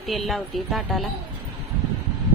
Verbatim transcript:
तेल लावते ताटाला.